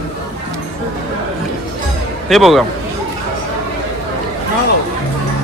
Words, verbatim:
हे बघा